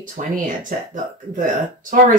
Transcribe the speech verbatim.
twentieth, the, the Taurus